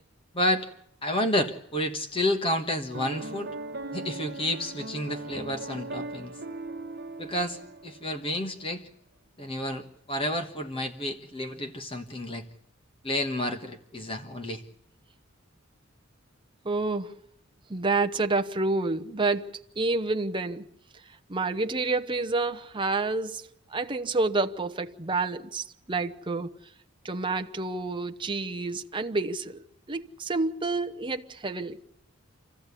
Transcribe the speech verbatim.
But I wonder, would it still count as one food if you keep switching the flavors and toppings? Because if you are being strict, then your forever food might be limited to something like plain margaret pizza only. Oh, that's a tough rule. But even then, Margherita pizza has, I think so, the perfect balance like uh, tomato, cheese, and basil. Like simple yet heavenly.